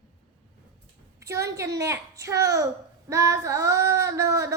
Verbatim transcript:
Chôn chân nè, chờ, đo, đo, đo,